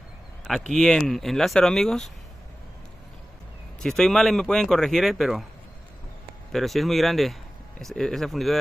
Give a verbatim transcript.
aquí en, en Lázaro, amigos. Si estoy mal, me pueden corregir, eh, pero, pero si es muy grande esa fundidora.